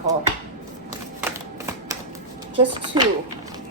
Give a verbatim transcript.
Oh. Just two.